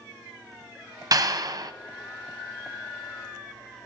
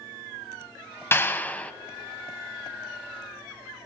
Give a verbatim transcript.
(no speech)